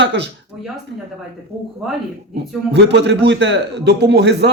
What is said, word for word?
Також пояснення давайте по ухвалі від цього. Ви потребуєте допомоги за